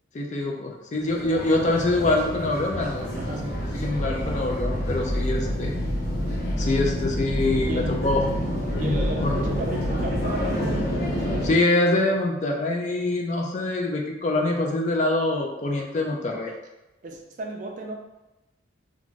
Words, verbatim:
Sí, te digo, por- sí, yo, yo, yo también soy de Guadalupe, Nuevo León, bueno, no sé en Guadalupe, Nuevo León, pero sí, este, sí, este, sí, me tocó. Sí, es de Monterrey, no sé de, de qué colonia, pues es del lado poniente de Monterrey.